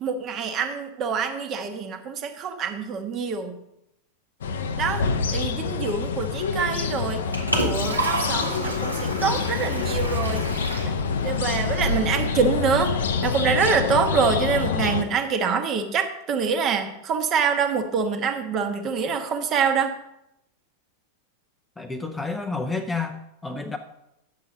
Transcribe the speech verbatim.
một ngày ăn đồ ăn như vậy thì nó cũng sẽ không ảnh hưởng nhiều. Đó, tại vì dinh dưỡng của trái cây rồi của rau sống thì nó cũng sẽ tốt rất là nhiều rồi. Về với lại mình ăn trứng nữa, nó cũng đã rất là tốt rồi. Cho nên một ngày mình ăn cái đó thì chắc tôi nghĩ là không sao đâu. Một tuần mình ăn một lần thì tôi nghĩ là không sao đâu. Tại vì tôi thấy hầu hết nha, ở bên